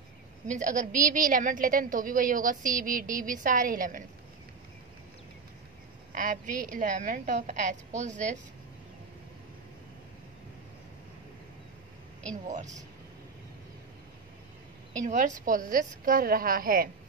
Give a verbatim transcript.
Means अगर B भी element लेते हैं तो भी वही होगा, सी बी डी भी सारे element, every element of H poses inverse, inverse poses कर रहा है।